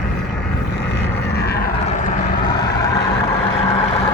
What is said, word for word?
(no speech)